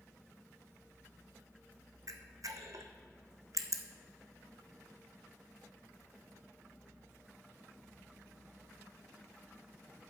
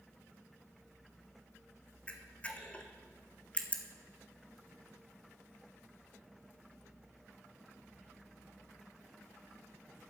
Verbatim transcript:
(no speech)